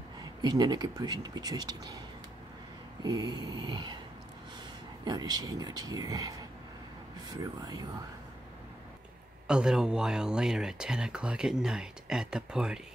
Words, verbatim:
Isn't that a good person to be trusted? Uh, I'll just hang out here for a while. A little while later at ten o'clock at night at the party.